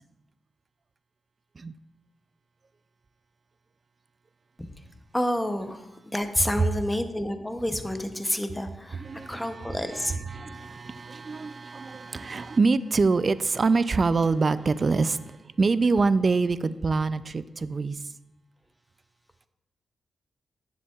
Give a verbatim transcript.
Oh, that sounds amazing. I've always wanted to see the Acropolis. Me too, it's on my travel bucket list. Maybe one day we could plan a trip to Greece.